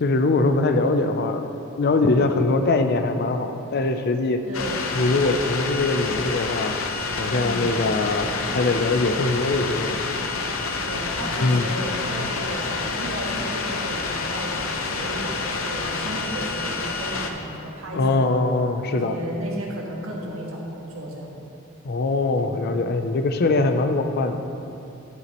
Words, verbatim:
就是如果说不太了解的话，了解一下很多概念还蛮好，但是实际你如果从事这个领域的话，好像那个还得了解更多一些。嗯。哦哦，是的。对，那些可能更容易找工作这样。哦，了解，哎，你这个涉猎还蛮广泛的。